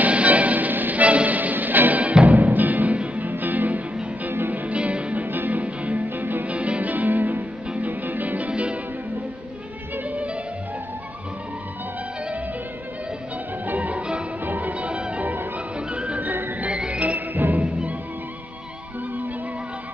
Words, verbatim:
(no speech)